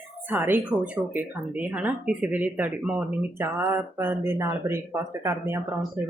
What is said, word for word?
ਸਾਰੇ ਹੀ ਖੁਸ਼ ਹੋ ਕੇ ਖਾਂਦੇ ਹੈ ਨਾ। ਕਿਸੇ ਵੇਲੇ ਤੜੀ ਮੋਰਨਿੰਗ ਚਾਹ ਦੇ ਨਾਲ ਬ੍ਰੇਕਫਾਸਟ ਕਰਦੇ ਹਾਂ, ਪਰੌਂਠੇ